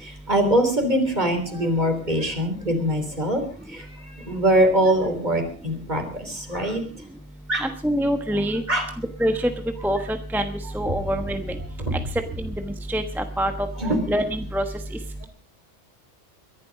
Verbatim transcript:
I've also been trying to be more patient with myself. We're all a work in progress, right? Absolutely. The pressure to be perfect can be so overwhelming. Accepting the mistakes are part of the learning process is key.